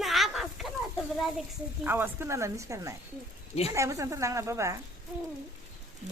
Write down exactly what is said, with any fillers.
आवाज खोनानानै सिखारनाय खोनाया मोजांथार नांना बाबा